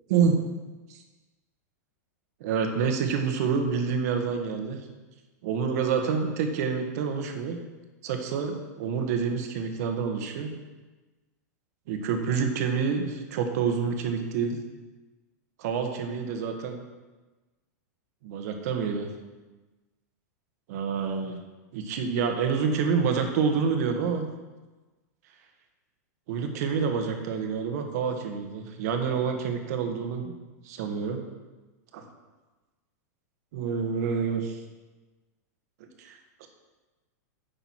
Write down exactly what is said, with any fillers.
Hı. Evet, neyse ki bu soru bildiğim yerden geldi. Omurga zaten tek kemikten oluşmuyor. Saksa omur dediğimiz kemiklerden oluşuyor. E, köprücük kemiği çok da uzun bir kemik değil. Kaval kemiği de zaten bacakta mıydı? Aa, iki, ya en uzun kemiğin bacakta olduğunu biliyorum ama uyluk kemiği de bacaktaydı galiba. Kaval kemiğiydi. Yan yana olan kemikler olduğunu sanıyorum. Ee,